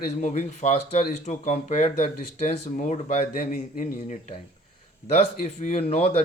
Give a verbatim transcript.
is moving faster is to compare the distance moved by them in, in unit time. Thus, if you know the